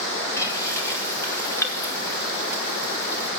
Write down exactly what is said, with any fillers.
(no speech)